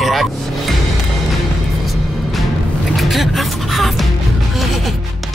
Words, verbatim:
Era...